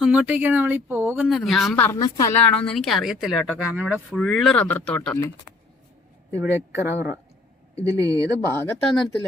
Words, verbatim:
അങ്ങോട്ടേക്കാണ് നമ്മൾ ഈ പോകുന്നത്. ഞാൻ പറഞ്ഞ സ്ഥലമാണോ എന്ന് എനിക്ക് അറിയത്തില്ല കേട്ടോ, കാരണം ഇവിടെ ഫുള്ള് റബ്ബർ തോട്ടല്ലേ, ഇവിടെയൊക്കെ റബ്ബർ. ഇതിൽ ഏത് ഭാഗത്താന്ന് അറിയത്തില്ല.